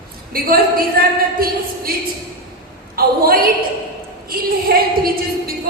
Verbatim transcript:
because these are the things which avoid ill health which is because